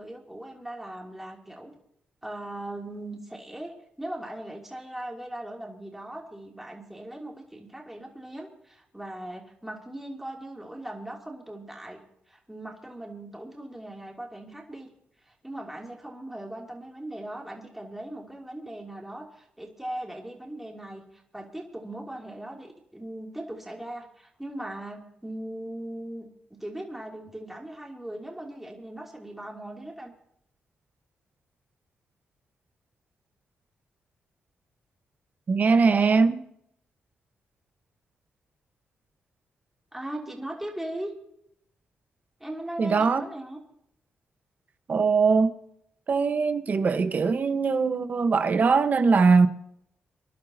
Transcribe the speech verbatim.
Ý của em đã làm là kiểu ờ, sẽ nếu mà bạn lại gây ra gây ra lỗi lầm gì đó thì bạn sẽ lấy một cái chuyện khác để lấp liếm và mặc nhiên coi như lỗi lầm đó không tồn tại, mặc cho mình tổn thương từ ngày này qua ngày khác đi, nhưng mà bạn sẽ không hề quan tâm đến vấn đề đó. Bạn chỉ cần lấy một cái vấn đề nào đó để che đậy đi vấn đề này và tiếp tục mối quan hệ đó để tiếp tục xảy ra. Nhưng mà chỉ biết mà được tình cảm cho hai người, nếu mà như vậy thì nó sẽ bị bào mòn đi rất là. Nghe nè em. À chị nói tiếp đi, em đang thì nghe đó nè. Ồ, cái chị bị kiểu như vậy đó nên là